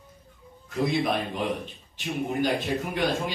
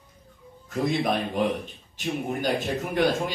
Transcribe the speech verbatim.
거기 많은 거 지금 우리나라 제일 큰 교단 총회